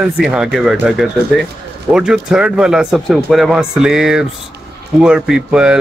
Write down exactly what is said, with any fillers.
यहाँ के बैठा करते थे। और जो थर्ड वाला सबसे ऊपर है वहाँ स्लेव्स, पुअर पीपल,